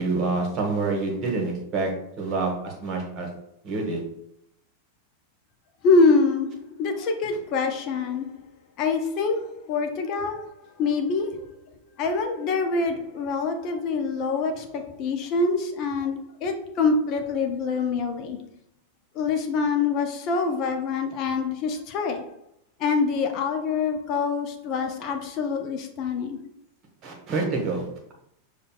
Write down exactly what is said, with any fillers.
you uh, somewhere you didn't expect to laugh as much as you did? Hmm, that's a good question. I think Portugal, maybe. I went there with relatively low expectations and it completely blew me away. Lisbon was so vibrant and historic, and the Algarve coast was absolutely stunning. Vertigo.